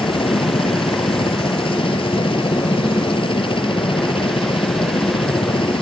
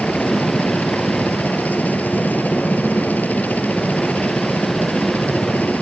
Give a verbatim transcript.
(no speech)